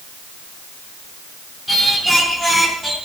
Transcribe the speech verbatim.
(no speech)